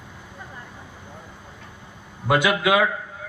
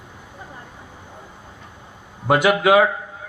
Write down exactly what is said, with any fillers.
बचत गट